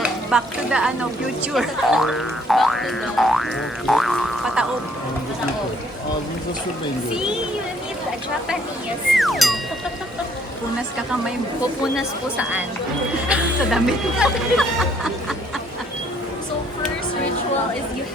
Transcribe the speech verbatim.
Back to the ano, future. Back to the pataob. Pataob. See, you need a Japanese. Punas ka kamay mo. Pupunas po saan? Sa damit. So first ritual is you